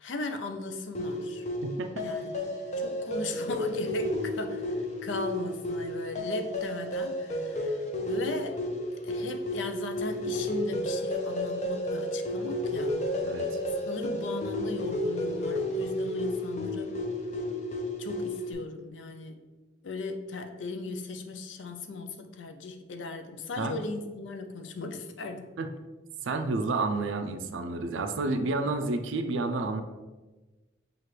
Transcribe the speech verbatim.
Hemen anlasınlar. Yani çok konuşmama gerek ka- kalmasın hani böyle lep demeden. Ve hep yani zaten işimde bir şeyi anlatmak ve açıklamak ya. Evet. Sanırım bu anlamda yorgunluğum var. O yüzden o insanları çok istiyorum. Yani öyle ter, dediğim gibi seçme şansım olsa tercih ederdim. Sadece öyle Sen insanlarla konuşmak isterdim. sen hızlı anlayan insanlarız. Aslında bir yandan zeki, bir yandan